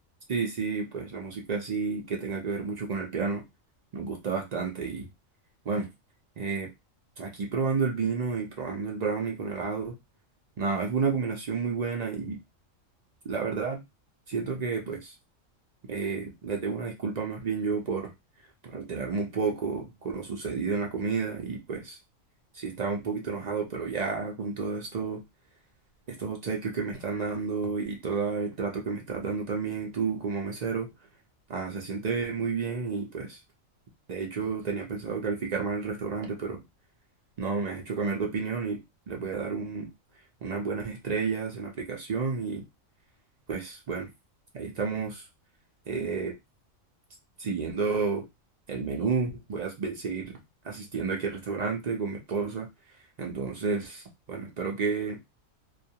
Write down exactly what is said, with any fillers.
Sí, sí, pues la música así que tenga que ver mucho con el piano nos gusta bastante y bueno, eh, aquí probando el vino y probando el brownie con helado, nada, es una combinación muy buena y la verdad siento que pues eh, les debo una disculpa más bien yo por, por alterarme un poco con lo sucedido en la comida y pues sí estaba un poquito enojado, pero ya con todo esto estos obsequios que me están dando y todo el trato que me estás dando también tú como mesero, ah, se siente muy bien y pues de hecho tenía pensado calificar mal el restaurante, pero no, me has hecho cambiar de opinión y le voy a dar un- unas buenas estrellas en la aplicación y pues bueno, ahí estamos eh, siguiendo el menú, voy a ve- seguir asistiendo aquí al restaurante con mi esposa, entonces bueno, espero que